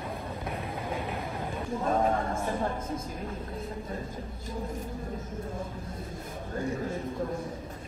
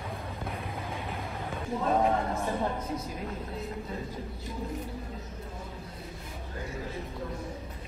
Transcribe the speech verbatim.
아, 생각 지시해.